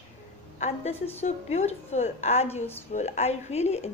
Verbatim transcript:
And this is so beautiful and useful. I really